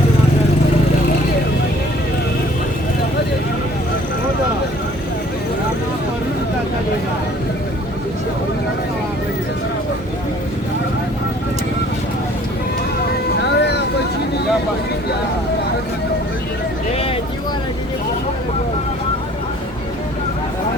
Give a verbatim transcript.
Yeah.